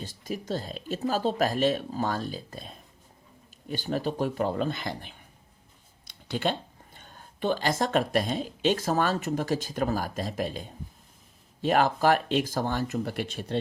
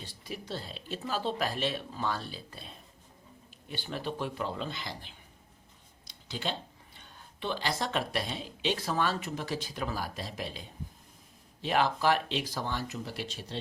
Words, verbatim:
स्थित है, इतना तो पहले मान लेते हैं, इसमें तो कोई प्रॉब्लम है नहीं। ठीक है, तो ऐसा करते हैं, एक समान चुंबकीय क्षेत्र बनाते हैं। पहले ये आपका एक समान चुंबकीय क्षेत्र है